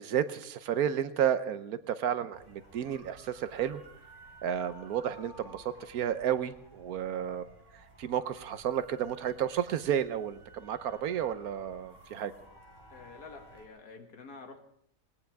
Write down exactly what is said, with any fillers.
بالذات السفرية اللي أنت اللي أنت فعلًا مدّيني الإحساس الحلو، آآ من الواضح إن أنت انبسطت فيها أوي، وفي موقف حصل لك كده مضحك، أنت وصلت إزاي الأول؟ أنت كان معاك عربية والّا في حاجة؟ آآ لا، لأ، هي يمكن أنا رُحت